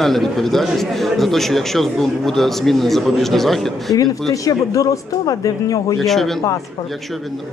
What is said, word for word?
Відповідальність за те, що якщо буде змінений запобіжний захід, і він втече до Ростова, де в нього є він, паспорт. Якщо він